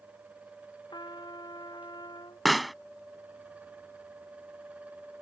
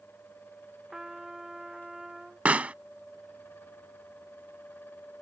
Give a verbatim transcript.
(no speech)